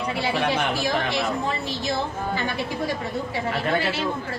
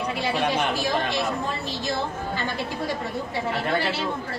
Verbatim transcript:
És a dir, la digestió és molt millor amb aquest tipus de productes. És a dir, no venem un producte